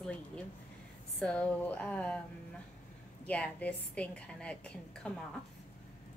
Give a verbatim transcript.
sleeve. So um, yeah, this thing kind of can come off.